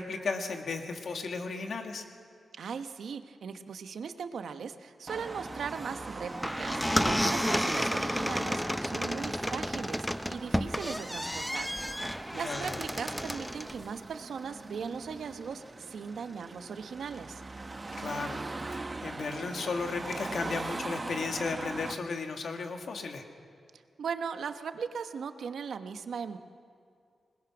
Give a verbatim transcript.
réplicas en vez de fósiles originales? Ay, sí, en exposiciones temporales suelen mostrar más réplicas. Las frágiles y difíciles de transportar. Las réplicas permiten que más personas vean los hallazgos sin dañar los originales. Claro, en verlo en solo réplicas cambia mucho la experiencia de aprender sobre dinosaurios o fósiles. Bueno, las réplicas no tienen la misma emoción.